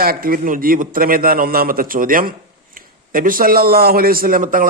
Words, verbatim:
activity Mujeeb ഉത്തരമേതാൻ ഒന്നാമത്തെ ചോദ്യം, നബി സല്ലല്ലാഹു അലൈഹി വസല്ലം തങ്ങൾ